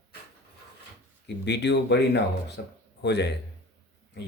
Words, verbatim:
कि वीडियो बड़ी ना हो, सब हो जाए।